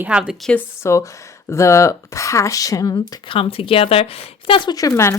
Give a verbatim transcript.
have the kiss, so the passion to come together. If that's what you're manifesting,